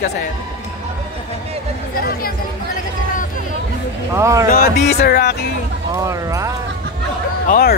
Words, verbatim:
Kasi Sir Rocky, ang galing mo talaga, Sir Rocky. Lodi, Sir Rocky. Alright. Alright.